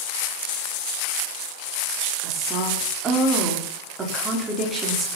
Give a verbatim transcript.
A soft oh, a contradiction.